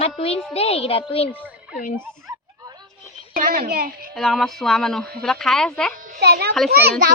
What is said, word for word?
twins দেই এইকেইটা twins twins এলাকা আমাৰ চোৱা মানুহ এইবিলাক খাই আছে খালি